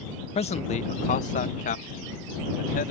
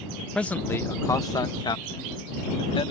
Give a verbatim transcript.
Presently a Cossack captain, the head